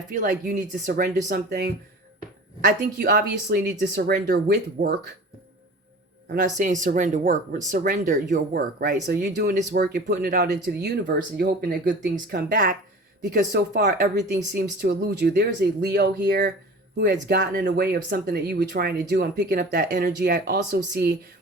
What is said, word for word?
feel like you need to surrender something. I think you obviously need to surrender with work. I'm not saying surrender work, surrender your work, right? So you're doing this work, you're putting it out into the universe, and you're hoping that good things come back, because so far everything seems to elude you. There's a Leo here who has gotten in the way of something that you were trying to do. I'm picking up that energy. I also see